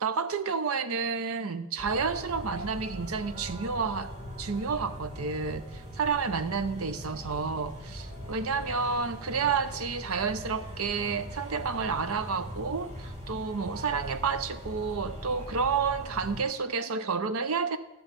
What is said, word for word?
나 같은 경우에는 자연스러운 만남이 굉장히 중요하 중요하거든. 사람을 만나는 데 있어서. 왜냐하면 그래야지 자연스럽게 상대방을 알아가고 또 뭐 사랑에 빠지고 또 그런 관계 속에서 결혼을 해야 되는